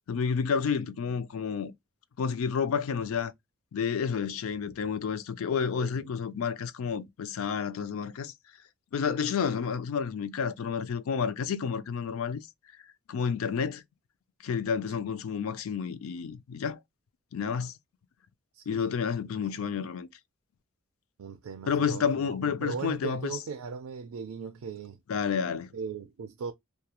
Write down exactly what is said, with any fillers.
Es muy complicado sí, como, como conseguir ropa que no sea de eso, de Shein, de Temu y todo esto, que, o, de- o de esas cosas, marcas como pues Zara, todas esas marcas. Pues de hecho, no, esas mar- esas marcas son muy caras, pero me refiero como marcas, sí, como marcas no normales, como de internet, que literalmente son consumo máximo y, y, y ya, y nada más. Y eso Sí, termina haciendo pues mucho daño realmente. un tema, Pero sí, pues, todo un tema, tam- pero, hombre. pero Pero es como el bueno, te tema, tengo que pues, dejarme, Dieguiño, que, dale, dale. que justo